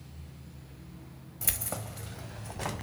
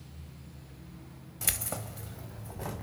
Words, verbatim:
(no speech)